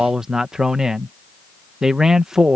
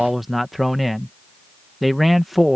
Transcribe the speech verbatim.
ball was not thrown in. They ran forward.